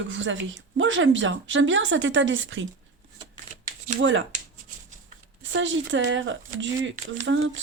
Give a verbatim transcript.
que vous avez. Moi, j'aime bien. J'aime bien cet état d'esprit. Voilà. Sagittaire du vingt